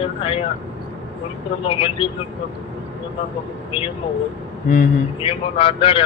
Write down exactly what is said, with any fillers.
નિયમોના આધારે